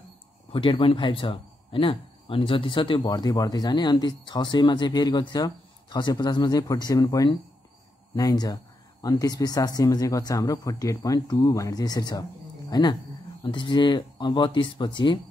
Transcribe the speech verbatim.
अडचालीस point पाँच छ हैन अनि जति छ त्यो भर्दै भर्दै जाने अनि छ सय मा चाहिँ फेरि कति छ छ सय पचास मा चाहिँ सैंतालीस पोइन्ट नौ छ अनि त्यसपछि सात सय मा चाहिँ कति छ हाम्रो अडचालीस पोइन्ट दुई भनेर चाहिँ यसरी छ हैन अनि त्यसपछि अब तीस पछि